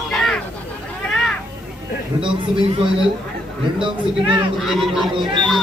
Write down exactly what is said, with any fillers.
രണ്ടാം semi final രണ്ടാം second